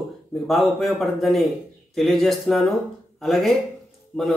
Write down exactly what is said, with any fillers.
మీకు బాగా ఉపయోగపడుతుందని తెలియజేస్తున్నాను. అలాగే మనం